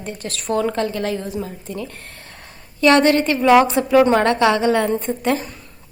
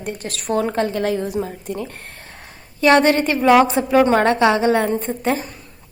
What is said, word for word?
Just phone ಕಾಲ್ಗೆಲ್ಲ use ಮಾಡ್ತೀನಿ. ಯಾವುದೇ ರೀತಿ ವ್ಲಾಗ್ಸ್ ಅಪ್ಲೋಡ್ ಮಾಡೋಕ್ಕಾಗಲ್ಲ ಅನಿಸುತ್ತೆ.